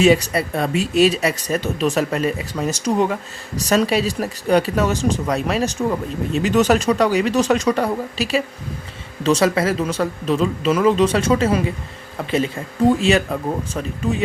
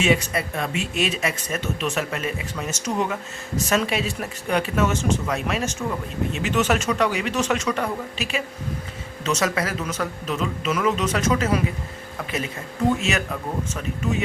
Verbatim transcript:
B x B as x है तो दो साल पहले एक्स माइनस टू होगा। सन का एज जितना कितना होगा स्टूडेंट्स, वाई माइनस टू होगा। भाई ये भी दो साल छोटा होगा, ये भी दो साल छोटा होगा। ठीक है, दो साल पहले दोनों साल दो, दो, दोनों लोग दो साल छोटे होंगे। अब क्या लिखा है, two year ago sorry to